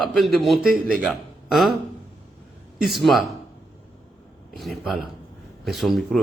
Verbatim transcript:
À peine de monter, les gars. Hein? Isma, il n'est pas là. Mais son micro